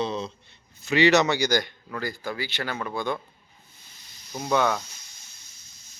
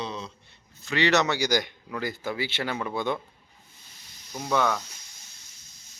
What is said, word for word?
Freedom ಆಗಿದೆ ನೋಡಿ, ತಾವು ವೀಕ್ಷಣೆ ಮಾಡ್ಬೋದು. ತುಂಬ